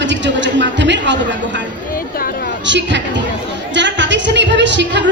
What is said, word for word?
সামাজিক যোগাযোগ মাধ্যমের অপব্যবহার। শিক্ষার্থী যারা প্রাতিষ্ঠানিকভাবে শিক্ষা